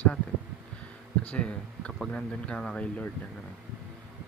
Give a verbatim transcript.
sa atin. Kasi kapag nandun ka na kay Lord, ano,